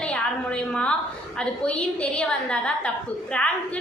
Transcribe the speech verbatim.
யார் மூலமா அது பொய்ன்னு தெரிய வந்தாதான் தப்பு. பிராங்க்